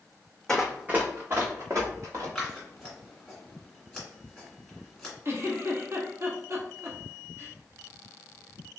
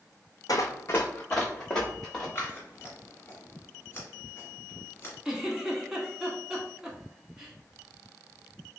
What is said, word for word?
(no speech)